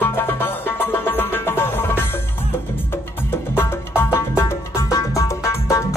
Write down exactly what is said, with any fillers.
(no speech)